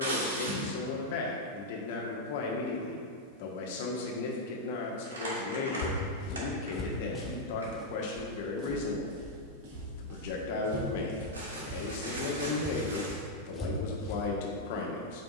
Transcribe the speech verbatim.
Somewhat back and did not reply immediately, though by some significant nods towards the major indicated that he thought the question very reasonable. The projectile was made, and significant major, the light was applied to the primates.